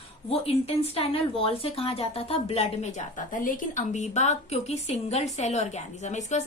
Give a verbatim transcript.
वो intestinal wall से कहा जाता था, ब्लड में जाता था। लेकिन अमीबा क्योंकि सिंगल सेल ऑर्गेनिज्म है, इसका